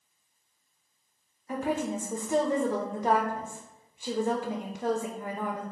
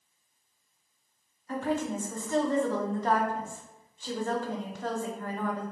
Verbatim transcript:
Her prettiness was still visible in the darkness. She was opening and closing her enormous